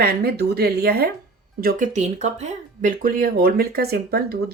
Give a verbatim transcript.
Pan में दूध ले लिया है जो कि तीन कप है। बिल्कुल ये होल मिल्क का सिंपल दूध